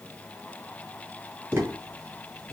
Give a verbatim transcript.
(no speech)